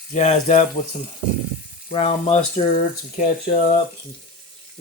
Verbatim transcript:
jazzed up with some ground mustard, some ketchup, some